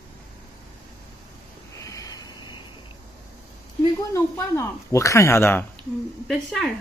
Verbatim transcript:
没给我弄坏呢。我看一下的。嗯，别吓人。